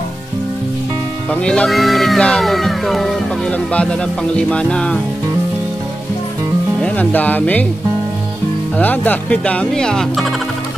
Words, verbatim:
Pangilang regalo na to, pangilang bata na, panglima na. Ayan, ang dami. Ayan, ang dami-dami ah.